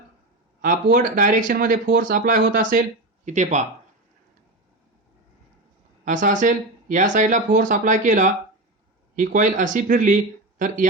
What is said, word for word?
upward direction मध्ये force apply होत असेल, इथे पहा असा असेल, या साईडला फोर्स अप्लाय केला, ही कॉईल अशी फिरली तर